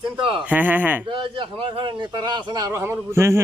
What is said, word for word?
চিন্তা হ্যাঁ হ্যাঁ হ্যাঁ এটা যে আমার ঘরে নেতারা আছে না আরো আমার